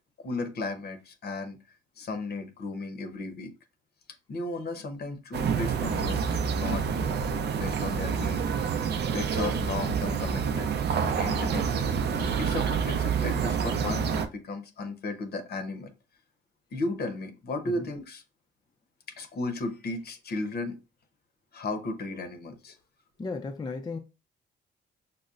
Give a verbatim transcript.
cooler climates, and some need grooming every week. New owners sometimes choose based on choice, not based on their needs. Pets are long-term commitment, not maintenance. If someone gets a pet just for fun, it becomes unfair to the animal. You tell me, what do you think s- school should teach children how to treat animals? Yeah, definitely. I think